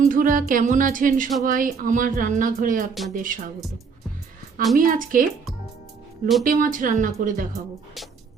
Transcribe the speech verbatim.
বন্ধুরা কেমন আছেন সবাই? আমার রান্নাঘরে আপনাদের স্বাগত। আমি আজকে লোটে মাছ রান্না করে দেখাবো।